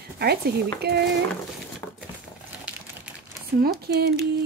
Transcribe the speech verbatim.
All right, so here we go. Some more candy.